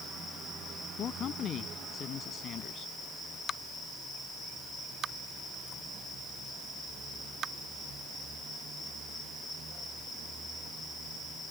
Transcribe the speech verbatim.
More company, said Missus Sanders.